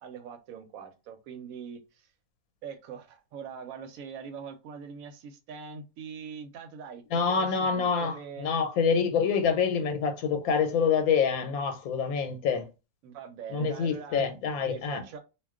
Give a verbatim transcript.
alle quattro e un quarto. Quindi, ecco, ora guardo se arriva qualcuna delle mie assistenti. Intanto dai, No, finisci no, tu no, come... no, Federico, io i capelli me li faccio toccare solo da te, eh? No, assolutamente. Va Non bene, dai, allora esiste, dai, mi eh. faccio